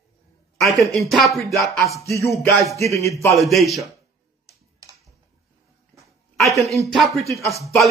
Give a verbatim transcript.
I can interpret that as you guys giving it validation. I can interpret it as validation.